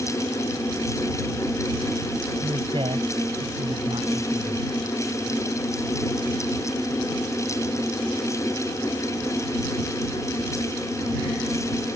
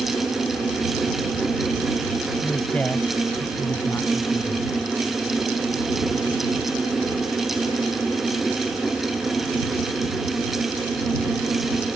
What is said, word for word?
Dead. It was not completed.